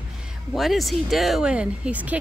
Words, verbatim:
What is he doing? He's kicking.